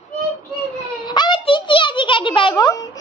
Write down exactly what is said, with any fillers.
अब तिती आजी काटी पाएको